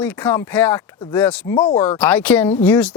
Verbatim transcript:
compact this mower, I can use